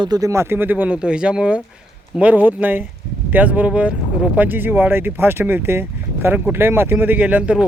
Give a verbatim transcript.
होतो ते मातीमध्ये बनवतो, ह्याच्यामुळं मर होत नाही. त्याचबरोबर रोपांची जी वाढ आहे ती फास्ट मिळते, कारण कुठल्याही मातीमध्ये गेल्यानंतर रोप